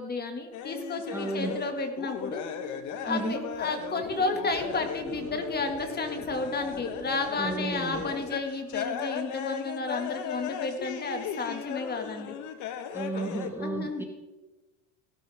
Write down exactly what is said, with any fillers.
ఉంది అని తీసుకొచ్చి మీ చేతిలో పెట్టినప్పుడు అవి కొన్ని రోజులు టైం పట్టింది ఇద్దరికి అండర్స్టాండింగ్స్ అవ్వడానికి. రాగానే ఆ పని చెయ్యి పని చెయ్యి ఇంతమంది ఉన్నారు అందరికి వండి పెట్టంటే అది సాధ్యమే కాదండి.